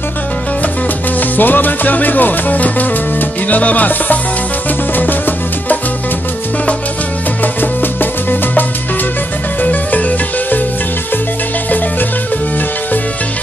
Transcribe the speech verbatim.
Solamente amigos y nada más.